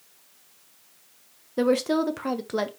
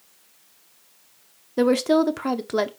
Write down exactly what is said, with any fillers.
There were still the private let